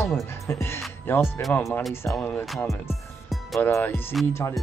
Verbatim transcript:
Y'all spam out Monty selling in the comments. But uh, you see, he tried to